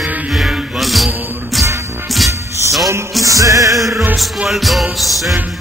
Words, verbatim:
y el valor son tus cerros cual dos